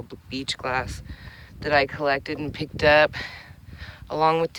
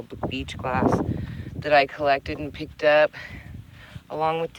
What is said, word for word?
beach glass that I collected and picked up along with